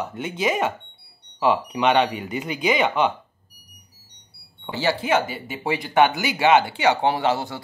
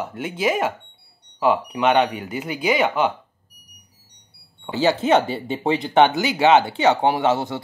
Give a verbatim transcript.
Liguei, ó. Ó, que maravilha. Desliguei, ó. ó. E aqui, ó, de, depois de estar desligado, aqui, ó, como as outras